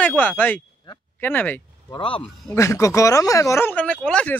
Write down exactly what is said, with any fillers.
কোৱা ভাই কেনে ভাই গৰম গৰম গৰম কাৰণে কলা